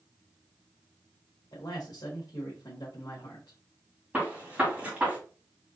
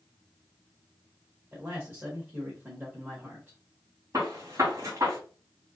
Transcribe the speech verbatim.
At last a sudden fury flamed up in my heart.